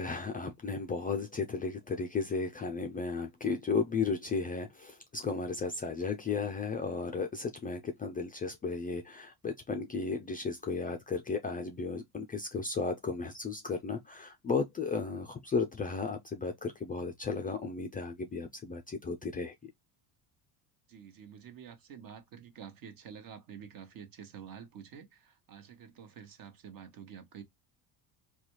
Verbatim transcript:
आपने बहुत अच्छे तरीके तरीके से खाने में आपकी जो भी रुचि है, उसको हमारे साथ साझा किया है और सच में कितना दिलचस्प है ये बचपन की डिशेज़ को याद करके आज भी उस उनके इसको स्वाद को महसूस करना। बहुत अ, खूबसूरत रहा, आपसे बात करके बहुत अच्छा लगा। उम्मीद है आगे भी आपसे बातचीत होती रहेगी। जी, जी, मुझे भी आपसे बात करके काफ़ी अच्छा लगा, आपने भी काफ़ी अच्छे सवाल पूछे। आशा करता हूँ फिर से आपसे बात होगी, आपका